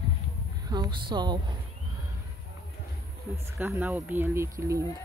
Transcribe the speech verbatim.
ao sol. Esse carnaubinho ali, que lindo.